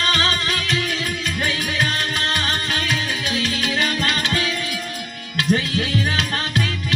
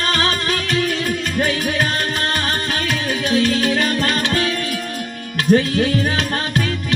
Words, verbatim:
Jay Ram